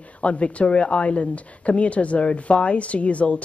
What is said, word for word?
on Victoria Island. Commuters are advised to use alternative